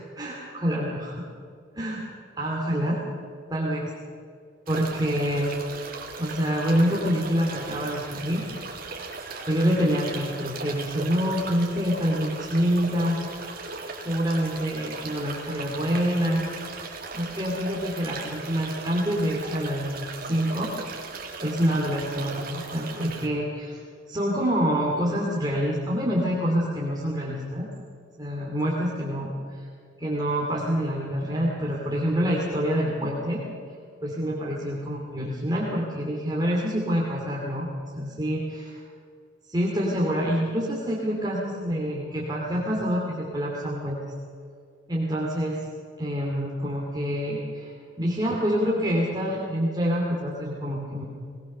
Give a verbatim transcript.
Ojalá no. Ah, ojalá, tal vez. Porque, o sea, bueno, esa película que acaba de salir, pues yo me peleando, porque dije, no, pues es que está bien chida, seguramente tiene una historia buena. Es que fíjate que las películas antes de esta, la de cinco, es una de las que más me gustan, porque son como cosas realistas. Obviamente hay cosas que no son realistas, o sea, muertes que no, que no pasan en la vida real, pero por ejemplo la historia del puente, pues sí me pareció como muy original, porque dije, a ver, eso sí puede pasar, ¿no? O sea, sí, sí estoy segura. Incluso sé que hay casos de que, pa- que ha pasado que se colapsan puentes. Entonces, em, como que dije, ah, pues yo creo que esta entrega pues va a ser como que